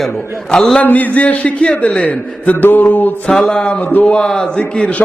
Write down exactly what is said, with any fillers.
আল্লাহ নিজে শিখিয়ে দিলেন যে দরুদ, সালাম, দোয়া, জিকির